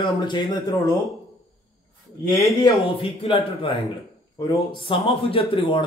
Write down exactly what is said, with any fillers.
നമ്മൾ ചെയ്യുന്നത് ഇത്രേ ഉള്ളൂ. ഏരിയ ഓഫ് ഈക്വിലാറ്ററൽ ട്രയാങ്കിൾ, ഒരു സമഭുജ ത്രികോണം